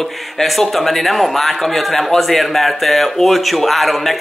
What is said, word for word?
Szoktam menni nem a márka miatt, hanem azért, mert olcsó áron meg